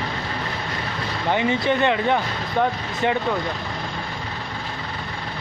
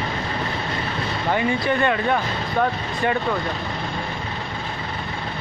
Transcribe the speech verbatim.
भाई नीचे से हट जा, साथ साइड पे हो जा।